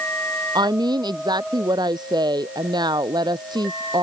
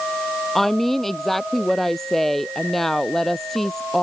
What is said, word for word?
I mean exactly what I say, and now let us cease